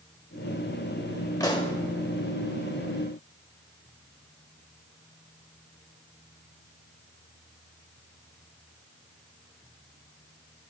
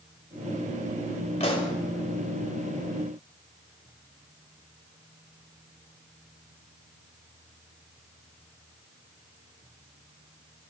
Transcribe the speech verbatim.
(no speech)